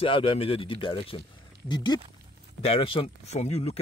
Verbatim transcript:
So how do I measure the deep direction? The deep direction from you looking